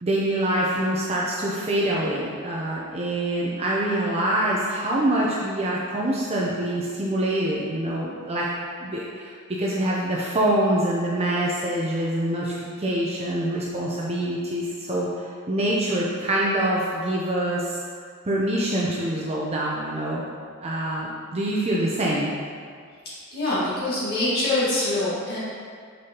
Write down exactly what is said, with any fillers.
daily life, you know, starts to fade away. Uh, and I realize how much we are constantly stimulated, you know, like be- because we have the phones and the messages and notification responsibilities. So nature kind of give us permission to slow down, you know. Uh, do you feel the same? Yeah, because nature is slow.